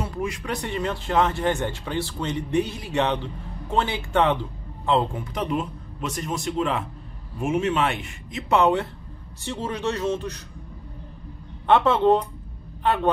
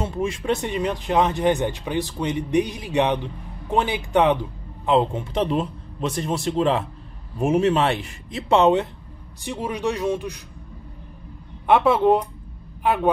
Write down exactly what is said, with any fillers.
Plus procedimento de hard reset. Para isso, com ele desligado, conectado ao computador, vocês vão segurar volume mais e power, segura os dois juntos, apagou, aguarda.